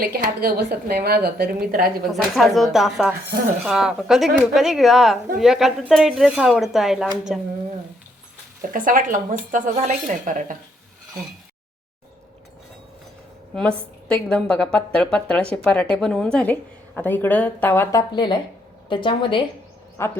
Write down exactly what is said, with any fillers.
की हात ग बसत नाही माझा, तर मी तर अजिबात खाजवता असा. हा कधी घेऊ कधी घेऊ हा एखादा तरी ड्रेस आवडतो आईला आमच्या. तर कसा वाटला? मस्त असा झालाय की नाही पराठा? मस्त एकदम बघा पातळ पातळ असे पराठे बनवून झाले. आता इकडं तवा तापलेला आहे, त्याच्यामध्ये आपला